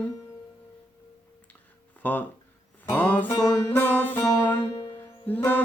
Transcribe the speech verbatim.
Fa, fa sol la sol la